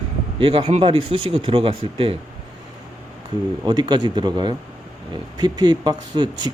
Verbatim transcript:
얘가 한 발이 쑤시고 들어갔을 때 그 어디까지 들어가요? 피피 박스 직